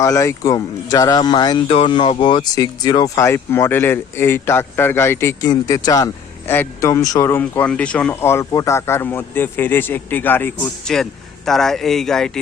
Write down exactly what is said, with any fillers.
আলাইকুম যারা Mahindra Novo six zero five মডেলের এই ট্রাক্টর গাড়িটি কিনতে চান, একদম শোরুম কন্ডিশন, অল্প টাকার মধ্যে ফ্রেশ একটি গাড়ি খুঁজছেন, তারা এই গাড়িটি